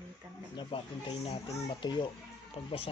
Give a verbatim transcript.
Dapat hintayin natin matuyo. Pagbasa